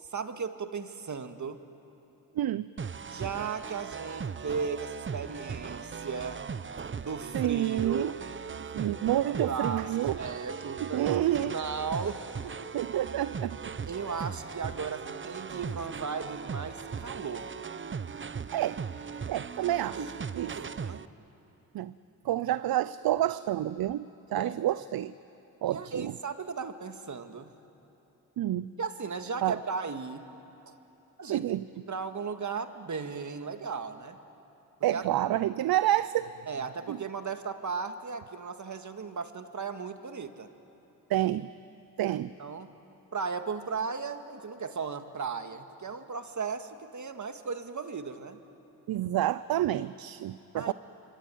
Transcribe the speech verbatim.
Sabe o que eu tô pensando? Hum. Já que a gente teve essa experiência do frio, sim, muito frio, no final, eu acho que agora tem que ir com uma vibe mais calor. É, é, também acho. É. Como já, já estou gostando, viu? Já gostei. Ótimo. E aí, sabe o que eu tava pensando? Hum. E assim, né? Já ah. que é pra ir, a gente ir pra algum lugar bem legal, né? Porque é claro, a gente merece. É, até porque, modesta parte, aqui na nossa região tem bastante praia muito bonita. Tem, tem. Então, praia por praia, a gente não quer só uma praia, a gente quer um processo que tenha mais coisas envolvidas, né? Exatamente. Ah.